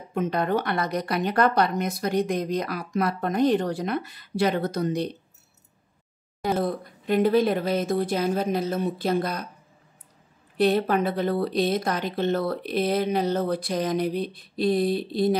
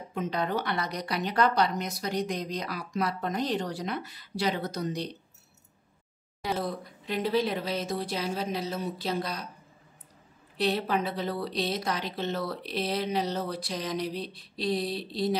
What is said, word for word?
జరుపుకుంటారు. అలాగే కన్యకా పరమేశ్వరి దేవి ఆత్మార్పణ ఈ రోజున జరుగుతుంది. రెండు వేల ఇరవై ఐదు జనవరి నెలలో ముఖ్యంగా ఏ పండుగలు ఏ తారీఖుల్లో ఏ నెలలో వచ్చాయి అనేవి ఈ ఈ